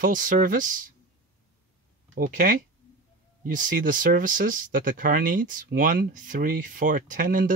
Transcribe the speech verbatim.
full service. Okay, you see the services that the car needs, one, three, four, ten in this.